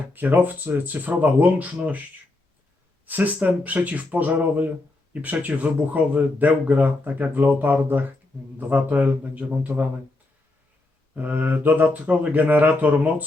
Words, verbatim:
kierowcy, cyfrowa łączność, system przeciwpożarowy i przeciwwybuchowy Deugra, tak jak w Leopardach dwa P L będzie montowany, dodatkowy generator mocy